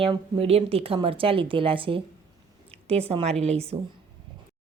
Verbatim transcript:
Medium તીખા મરચાં લીધેલા છે તે સમારી લઈશું।